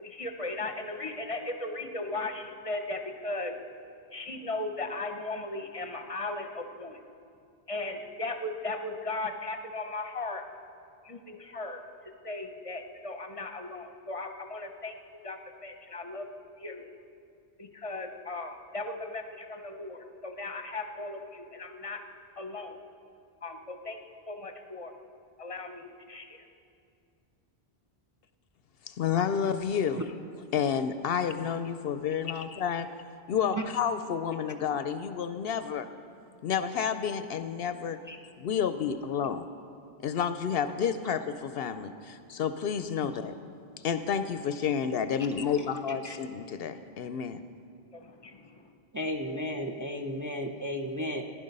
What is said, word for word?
She afraid. I, and the re, and that is the reason why she said that, because she knows that I normally am an island of woman, and that was that was God tapping on my heart, using her to say that, you know, I'm not alone. So I, I want to thank you, Doctor Finch, and I love you dearly, because um, that was a message from the Lord. So now I have all of you, and I'm not alone. Um, so thank you so much for allowing me to share. Well, I love you, and I have known you for a very long time. You are a powerful woman of God, and you will never, never have been and never will be alone, as long as you have this purposeful family. So please know that. And thank you for sharing that. That made my heart sing today. Amen. Amen, amen, amen.